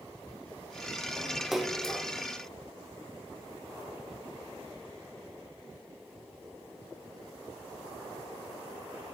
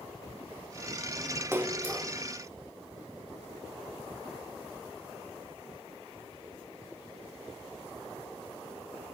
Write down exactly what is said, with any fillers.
(no speech)